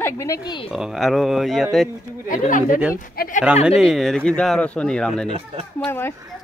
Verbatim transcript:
থাকবি নাকি ও আর ইয়াতে এটা মিডিয়াল রামলেনি এর কিটা আর সোনি রামলেনি মই মই